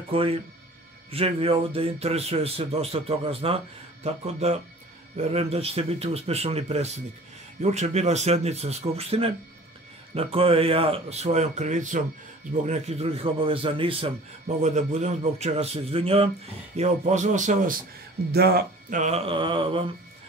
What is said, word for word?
koji živi ovde, interesuje se, dosta toga zna, tako da verujem da ćete biti uspešan i predsjednik. Juče je bila sednica Skupštine, na kojoj ja svojom krivicom zbog nekih drugih obaveza nisam mogao da budem, zbog čega se izvinjavam. I evo, pozvao sam vas da vam